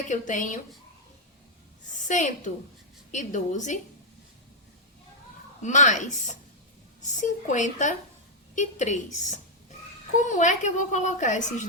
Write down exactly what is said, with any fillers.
Aqui eu tenho cento e doze mais cinquenta e três. Como é que eu vou colocar esses